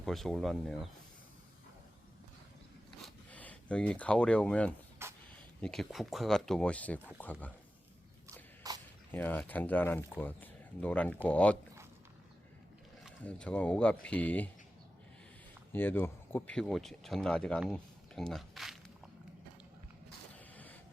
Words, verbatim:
벌써 올라왔네요. 여기 가을에 오면 이렇게 국화가 또 멋있어요. 국화가. 야, 잔잔한 꽃, 노란 꽃. 저건 오가피. 얘도 꽃 피고 졌나? 아직 안 폈나?